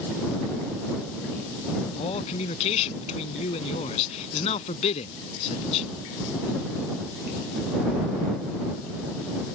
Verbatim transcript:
All communication between you and yours is now forbidden, said the chief.